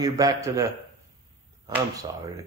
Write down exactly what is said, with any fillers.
you back to the, I'm sorry.